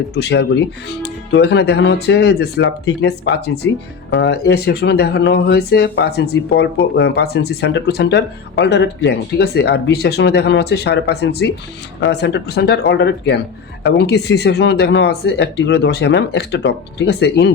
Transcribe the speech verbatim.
একটু শেয়ার করি। তো এখানে দেখানো হচ্ছে যে স্ল্যাব থিকনেস পাঁচ ইঞ্চি, এই সেকশনে দেখানো হয়েছে পাঁচ ইঞ্চি পল পাঁচ ইঞ্চি centre two centre alternate crank, ঠিক আছে। আর বি সেকশনে দেখানো আছে সাড়ে পাঁচ ইঞ্চি centre two centre alternate crank, এবং কি সি সেকশনে দেখানো আছে একটি করে দশ এম এম এক্সট্রা টপ, ঠিক আছে। ইন